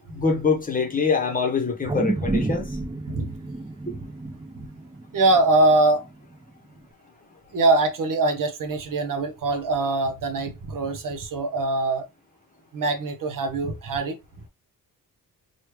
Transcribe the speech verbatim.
Good books lately. I'm always looking for recommendations. Yeah, uh, yeah. Actually, I just finished a novel called uh, "The Night Crawls." I saw uh, Magneto. Have you had it?